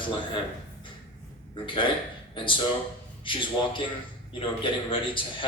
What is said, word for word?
Bethlehem. Okay? And so she's walking, you know, getting ready to head